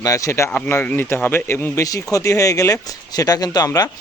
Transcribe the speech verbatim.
সেটা আপনার নিতে হবে এবং বেশি ক্ষতি হয়ে গেলে সেটা কিন্তু আমরা